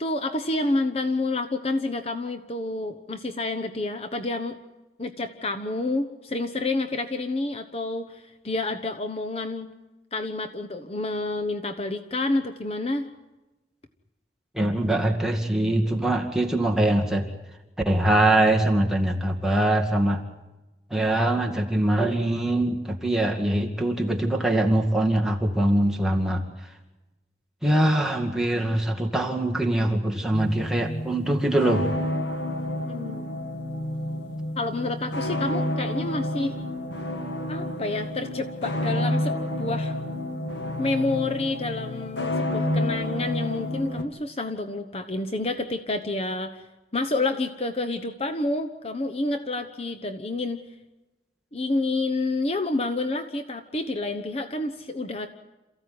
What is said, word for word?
Tuh apa sih yang mantanmu lakukan sehingga kamu itu masih sayang ke dia? Apa dia nge- ngechat kamu sering-sering akhir-akhir ini atau dia ada omongan kalimat untuk meminta balikan atau gimana? Ya nggak ada sih, cuma dia cuma kayak ngechat say hi sama tanya kabar sama ya ngajakin main. Tapi ya ya itu tiba-tiba kayak move on yang aku bangun selama ya hampir satu tahun mungkin ya aku putus sama dia kayak untuk gitu loh. Hmm. Kalau menurut aku sih kamu kayaknya masih apa ya terjebak dalam sebuah memori dalam sebuah kenangan yang mungkin kamu susah untuk melupain sehingga ketika dia masuk lagi ke kehidupanmu kamu ingat lagi dan ingin ingin ya membangun lagi tapi di lain pihak kan si- udah